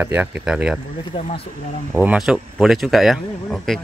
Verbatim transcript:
ya, kita lihat. Boleh kita masuk dalam. Oh, masuk boleh juga ya. Boleh, boleh. Oke.